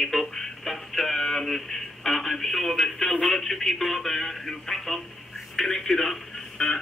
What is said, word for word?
people, but um, uh, I'm sure there's still one or two people out there who perhaps aren't connected up.